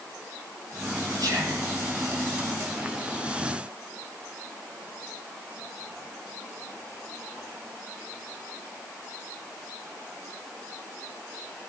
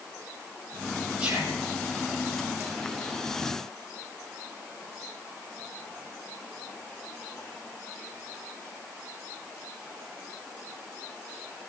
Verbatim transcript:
Check.